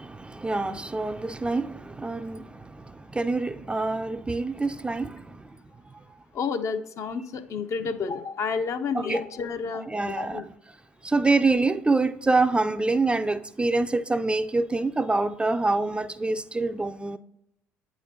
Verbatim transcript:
Yeah, so this line, um, can you re- uh, repeat this line? Oh, that sounds incredible. I love a Okay. nature. Uh, Yeah, yeah, yeah. So they really do. It's a humbling and experience. It's a make you think about uh, how much we still don't